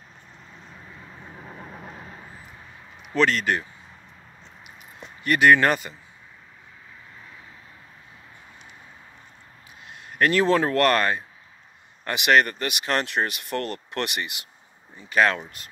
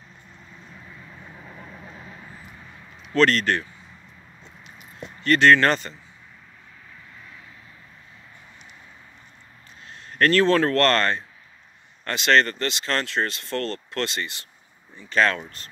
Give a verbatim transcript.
what do you do? You do nothing. And you wonder why I say that this country is full of pussies and cowards.